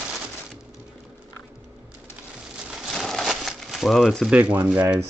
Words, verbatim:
Well, it's a big one, guys.